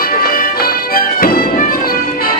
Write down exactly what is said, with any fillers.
(no speech)